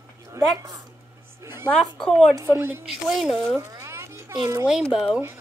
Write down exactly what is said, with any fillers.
Next, last card from the trainer in Rainbow.